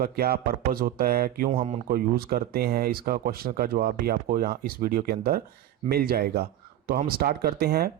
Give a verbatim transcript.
क्या पर्पस होता है, क्यों हम उनको यूज़ करते हैं, इसका क्वेश्चन का जवाब भी आपको यहाँ इस वीडियो के अंदर मिल जाएगा। तो हम स्टार्ट करते हैं।